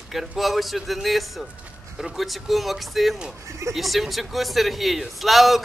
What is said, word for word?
Карповичу Денису, Рукучуку Максиму і Шемчуку Сергію. Слава Україні!